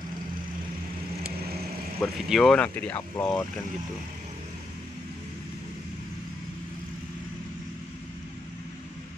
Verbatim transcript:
buat video nanti diupload kan gitu.